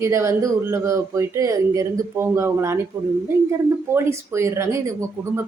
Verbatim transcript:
இதை வந்து உள்ளே போயிட்டு இங்கேருந்து போங்க அவங்கள அனுப்பி விடுங்க, இங்கேருந்து போலீஸ் போயிடுறாங்க, இது உங்கள் குடும்ப